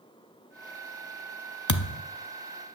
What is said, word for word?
(no speech)